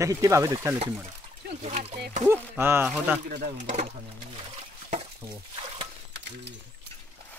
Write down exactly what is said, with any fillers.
हिट्टी भावे तो चल मोरा हाँ होता